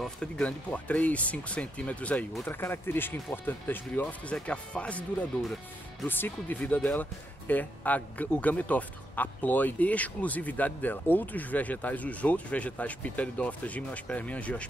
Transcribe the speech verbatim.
briófita de grande porte, três, cinco centímetros aí. Outra característica importante das briófitas é que a fase duradoura do ciclo de vida dela é a, o gametófito, a ploide, exclusividade dela. Outros vegetais, os outros vegetais, pteridófitas, gimnosperma e angiosperma,